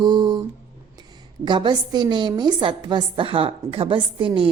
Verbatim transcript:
గభస్తినేమి సత్వస్థః. గభస్తినేమి